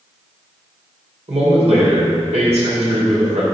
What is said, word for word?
A moment later, Bates entered with a friend.